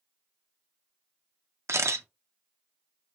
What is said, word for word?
(no speech)